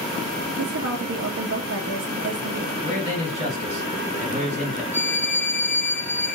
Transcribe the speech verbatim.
He's about to be open book records. Where then is justice, and where is injustice?